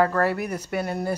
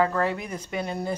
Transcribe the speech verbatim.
Our gravy that's been in this